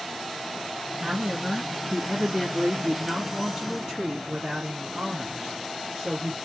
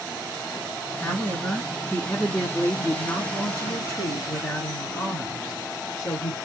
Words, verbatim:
However, he evidently did not want to retreat without any arms, so he